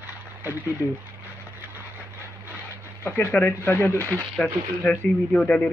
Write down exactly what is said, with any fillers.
lagi tidur. Okey, sekarang itu saja untuk sesi video dari